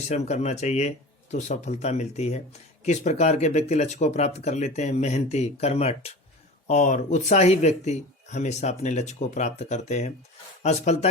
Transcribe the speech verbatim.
परिश्रम करना चाहिए तो सफलता मिलती है। किस प्रकार के व्यक्ति लक्ष्य को प्राप्त कर लेते हैं? मेहनती, कर्मठ और उत्साही व्यक्ति हमेशा अपने लक्ष्य को प्राप्त करते हैं। असफलता